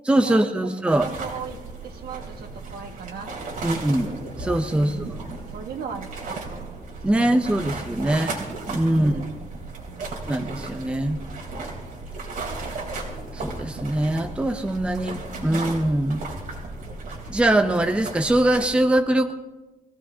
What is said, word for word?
そうそうそうそう。行ってしまうとちょっと怖いかな。うんうん。そうそうそう。そういうのはあるかな。ね、そうですよね。うん。なんですよね。そうですね。あとはそんなに、うん。じゃあ、あの、あれですか、修学、修学旅